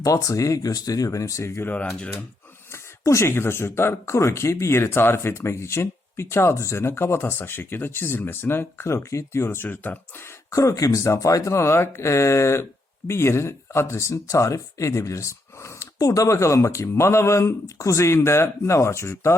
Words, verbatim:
Batı'yı gösteriyor benim sevgili öğrencilerim. Bu şekilde çocuklar kroki bir yeri tarif etmek için bir kağıt üzerine kabataslak şekilde çizilmesine kroki diyoruz çocuklar. Krokimizden faydalanarak e, bir yerin adresini tarif edebiliriz. Burada bakalım bakayım. Manav'ın kuzeyinde ne var çocuklar?